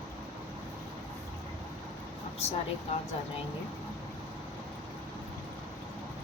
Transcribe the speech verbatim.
अब सारे कार्ड्स आ जाएंगे।